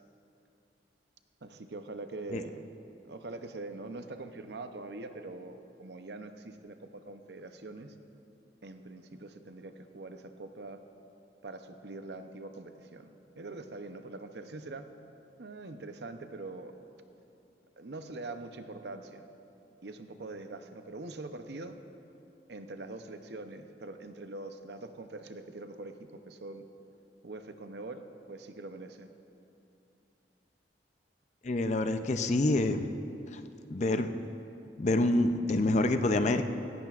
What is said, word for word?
Así que ojalá Es- que, ojalá que se dé, ¿no? No está confirmado todavía, pero como ya no existe la Copa Confederaciones, en principio se tendría que jugar esa copa para suplir la antigua competición. Yo creo que está bien, ¿no? Pues la Confederación será ah, interesante, pero no se le da mucha importancia y es un poco de desgaste, ¿no? Pero un solo partido entre las dos selecciones, perdón, entre los, las dos confederaciones que tienen mejor equipo, que son UEFA y Conmebol, pues sí que lo merecen. eh, la verdad es que sí, eh, ver, ver un, el mejor equipo de América.